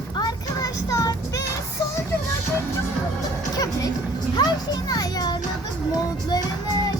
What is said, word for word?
Arkadaşlar ve son gün köpek her şeyini ayarladık, modlarını,